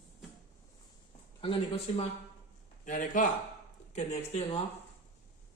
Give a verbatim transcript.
看看你个什么？来来个，给 next day 哦。